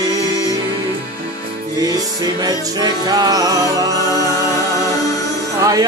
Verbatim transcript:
Ti si me čekala, a ja